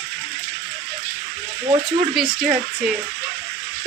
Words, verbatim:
প্রচুর বৃষ্টি হচ্ছে।